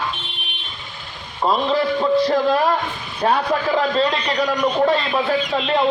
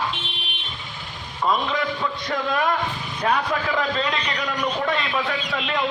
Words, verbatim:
ಕಾಂಗ್ರೆಸ್ ಪಕ್ಷದ ಶಾಸಕರ ಬೇಡಿಕೆಗಳನ್ನು ಕೂಡ ಈ ಬಜೆಟ್ನಲ್ಲಿ